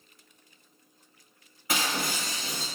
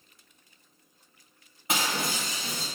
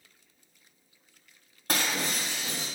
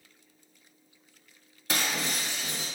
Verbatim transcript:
(no speech)